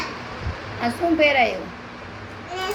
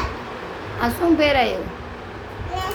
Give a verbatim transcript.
આ શું પહેરાયું?